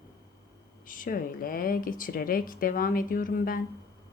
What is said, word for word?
Şöyle geçirerek devam ediyorum ben.